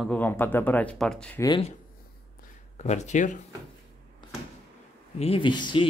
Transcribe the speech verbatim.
Могу вам подобрать портфель, квартир и вести